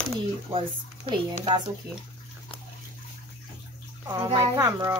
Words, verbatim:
he was playing. That's okay. Oh, my camera.